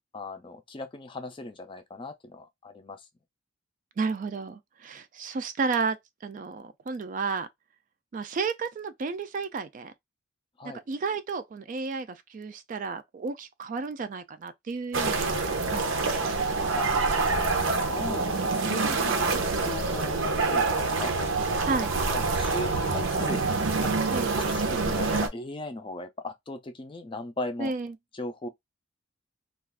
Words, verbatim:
あの、気楽に話せるんじゃないかなっていうのはありますね。なるほど。そしたら、あの、今度は、まあ、生活の便利さ以外で、なんかはい。意外とこの エーアイ が普及したら、こう大きく変わるんじゃないかなっていうようなことってありますか？まあ、便利さとして言うと、はい。生活ええ。においては エーアイ の方がやっぱ圧倒的に何倍もええ。情報